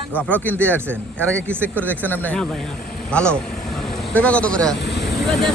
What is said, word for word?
তো আপনারাও কিনতে আসছেন, এর আগে কি চেক করে দেখছেন আপনি? হ্যাঁ ভাই, হ্যাঁ। ভালো। পেঁপা কত করে?